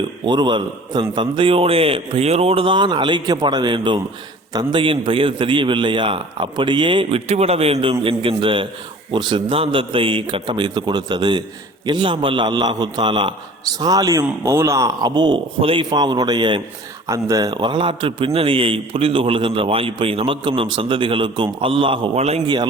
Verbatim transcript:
ஒருவர் தன் தந்தையோடைய பெயரோடு தான் அழைக்கப்பட வேண்டும், தந்தையின் பெயர் தெரியவில்லையா அப்படியே விட்டுவிட வேண்டும் என்கின்ற ஒரு சித்தாந்தத்தை கட்டமைத்து கொடுத்தது. எல்லாம் வல்ல அல்லாஹு தாலா சாலிம் மௌலா அபு ஹுதைஃபாவினுடைய அந்த வரலாற்று பின்னணியை புரிந்து கொள்கின்ற வாய்ப்பை நமக்கும் நம் சந்ததிகளுக்கும் அல்லாஹ் வழங்கி